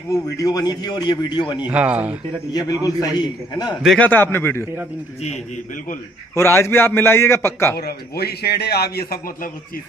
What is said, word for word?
वो वीडियो बनी थी और ये वीडियो बनी है। हाँ ये बिल्कुल सही है ना, देखा था आपने वीडियो? तेरह दिन की। जी जी बिल्कुल। और आज भी आप मिलाइएगा पक्का। और वही शेड है, आप ये सब मतलब उस चीज